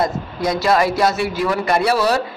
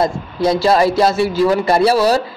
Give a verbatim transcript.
यांच्या ऐतिहासिक जीवन कार्यावर